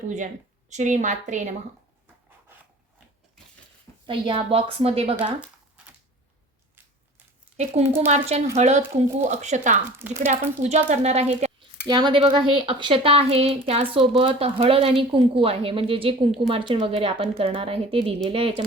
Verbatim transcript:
पूजन. श्री मात्रे नमः. तर या बॉक्समध्ये बघा हे कुंकुमार्चन, हळद, कुंकू, अक्षता जिकडे आपण पूजा करणार आहे त्या यामध्ये बघा हे अक्षता आहे, त्यासोबत हळद आणि कुंकू आहे, म्हणजे जे कुंकुमार्चन वगैरे आपण करणार आहे ते दिलेले आहे.